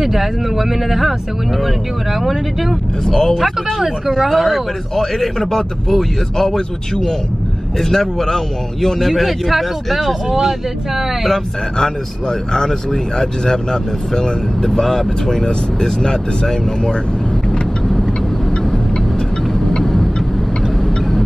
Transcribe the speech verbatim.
guys, I'm the woman of the house, so wouldn't you want to do what I wanted to do? It's always Taco Bell is gross. Right, but it's all, it ain't even about the food. It's always what you want. It's never what I want. You don't never you have your Taco best Bell interest all in me. the time. But I'm saying, honest, like honestly, I just have not been feeling the vibe between us. It's not the same no more.